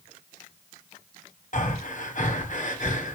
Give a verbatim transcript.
(no speech)